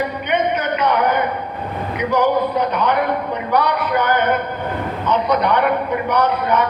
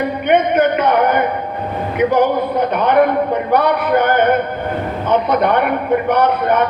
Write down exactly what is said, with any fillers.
संकेत देता है कि बहुत साधारण परिवार से आए हैं, असाधारण परिवार से आए